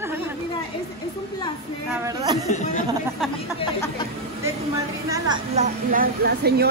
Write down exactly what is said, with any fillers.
Mira, es, es un placer. La verdad. Que se pueda presumir de, de tu madrina, la, la, la, la señora.